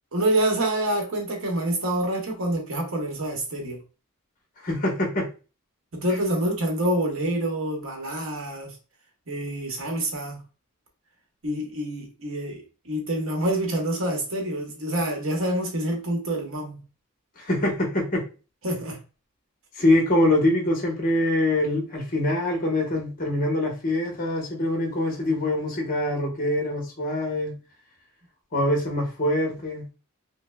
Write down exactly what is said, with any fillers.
Uno ya se da cuenta que el man está borracho cuando empieza a poner Soda Stereo. Nosotros empezamos escuchando boleros, baladas, eh, salsa, y, y, y, y terminamos escuchando Soda Stereo. O sea, ya sabemos que es el punto del man. Sí, es como lo típico siempre el- al final, cuando ya están terminando las fiestas, siempre ponen como ese tipo de música rockera, más suave, o a veces más fuerte.